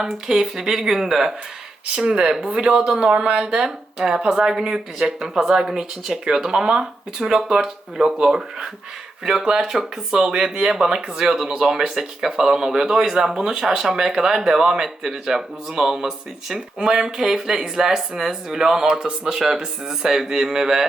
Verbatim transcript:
Keyifli bir gündü. Şimdi bu vlogu da normalde e, pazar günü yükleyecektim. Pazar günü için çekiyordum ama bütün vloglar vloglar vloglar çok kısa oluyor diye bana kızıyordunuz. on beş dakika falan oluyordu. O yüzden bunu çarşambaya kadar devam ettireceğim uzun olması için. Umarım keyifle izlersiniz. Vlogun ortasında şöyle bir sizi sevdiğimi ve